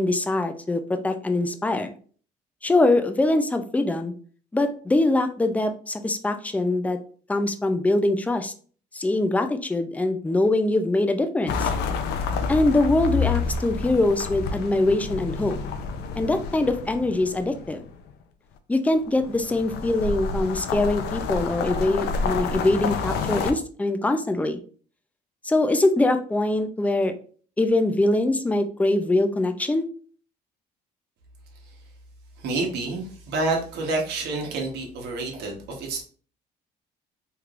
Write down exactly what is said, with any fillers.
desire to protect and inspire. Sure, villains have freedom, but they lack the depth satisfaction that comes from building trust, seeing gratitude, and knowing you've made a difference. And the world reacts to heroes with admiration and hope. And that kind of energy is addictive. You can't get the same feeling from scaring people or evade, uh, evading capture inst- I mean, constantly. So, isn't there a point where even villains might crave real connection? Maybe, but connection can be overrated of its